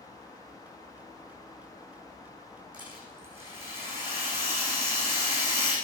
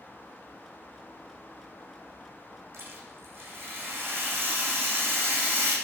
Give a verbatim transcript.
(no speech)